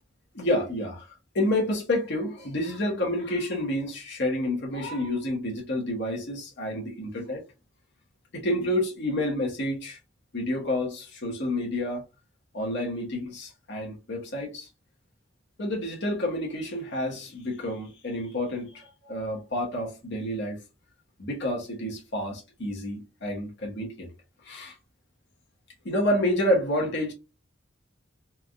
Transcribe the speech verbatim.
Yeah, yeah. In my perspective, digital communication means sharing information using digital devices and the internet. It includes email message, video calls, social media, online meetings, and websites. Now, the digital communication has become an important uh, part of daily life because it is fast, easy, and convenient. You know, one major advantage